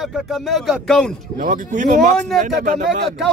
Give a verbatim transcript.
Kakamega County. Na wakikuiba Max Kakamega County.